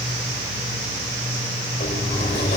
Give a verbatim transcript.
(no speech)